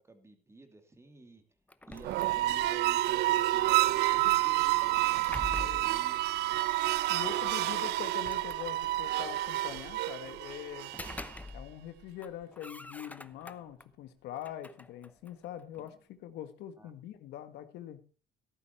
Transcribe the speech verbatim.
com a bebida, assim, e... e outra bebida que eu também que eu gosto de colocar acompanhando, cara, é, é um refrigerante aí de limão, tipo um Sprite, um trem assim, sabe? Eu acho que fica gostoso com vinho, dá, dá aquele,